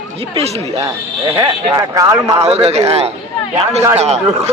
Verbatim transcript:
ఇప్పేసింది కాలు